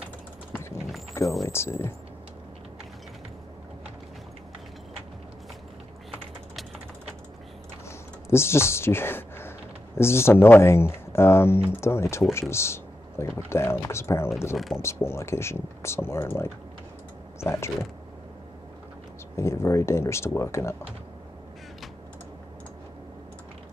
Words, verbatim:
we can go away too. This is just this is just annoying. Um, don't have any torches I can put down because apparently there's a bomb spawn location somewhere in my factory. It's making it very dangerous to work in it.